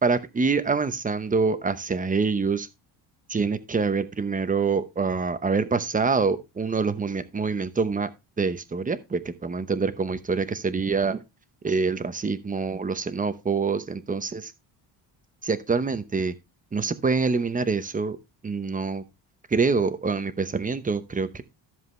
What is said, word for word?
para ir avanzando hacia ellos, tiene que haber primero ah, haber pasado uno de los movi- movimientos más de historia, pues que podemos entender como historia que sería eh, el racismo, los xenófobos. Entonces, si actualmente no se pueden eliminar eso, no creo, o en mi pensamiento, creo que